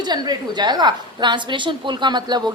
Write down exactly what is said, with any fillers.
Generate हो जाएगा। Transpiration pull का मतलब हो